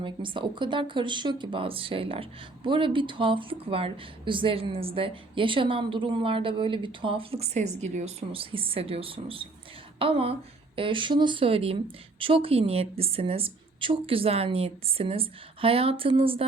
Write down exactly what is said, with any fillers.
Mesela o kadar karışıyor ki bazı şeyler. Bu ara bir tuhaflık var üzerinizde. Yaşanan durumlarda böyle bir tuhaflık sezgiliyorsunuz, hissediyorsunuz. Ama e, şunu söyleyeyim, çok iyi niyetlisiniz, çok güzel niyetlisiniz. Hayatınızda